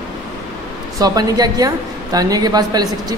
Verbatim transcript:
सो अपन ने क्या किया, तानिया के पास पहले सिक्सटी